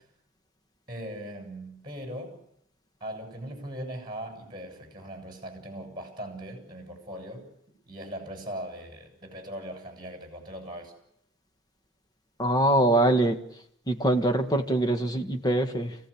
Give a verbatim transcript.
Eh, pero a lo que no le fue bien es a Y P F, que es una empresa que tengo bastante de mi portfolio, y es la empresa de, de petróleo argentina que te conté la otra vez. Oh, vale. ¿Y cuánto reportó ingresos Y P F?